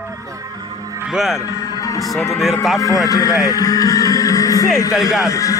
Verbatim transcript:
Mano, o som do Neiro tá forte, hein, velho? Sei, tá ligado?